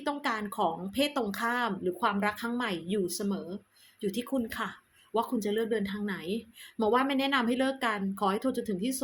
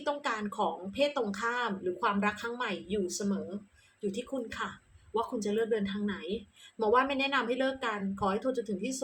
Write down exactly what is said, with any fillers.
ต้องการของเพศตรงข้ามหรือความรักครั้งใหม่อยู่เสมออยู่ที่คุณค่ะว่าคุณจะเลือกเดินทางไหนหมอว่าไม่แนะนำให้เลิกกันขอให้ทนจนถึงที่สุด